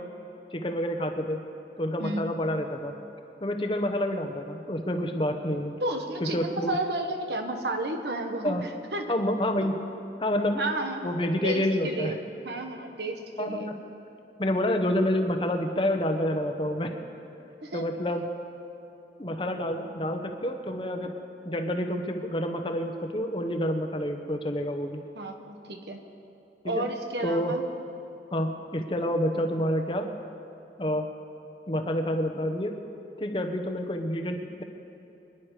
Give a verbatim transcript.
Chicken वगैरह खाते थे तो उनका हम्म। मसाला पड़ा रहता था, तो मैं चिकन मसाला भी डालता था, उसमें कुछ बात नहीं है। तो उसमें क्योंकि चिकन उसको, मसाला डालने में क्या, मसाला ही तो है वो। हाँ हाँ म- हाँ वही, हाँ मतलब हाँ हाँ वो हाँ, वेजिटेरियन ही टेस्ट के होता लिए। है। हाँ हाँ, टेस्ट के हाँ तो लिए। मैं, मैंने बोला ना जो जो मुझे मसाला दिखता है वो डालता चला जाता हूँ मैं। तो मतलब मसाला डाल डाल सकते हो, तो मैं अगर जनरली तुम सिर्फ गरम मसाला यूज करते हो, ओनली गरम मसाला यूज करो, चलेगा वो भी। हाँ हाँ ठीक है। ठीक है। और इसके तो अलावा? हाँ, इसके अलावा बचा तुम्हारा क्या, अ, मसाले सारे बता दिए। ठीक है, अभी तो मेरे को इंग्रेडिएंट्स लिखने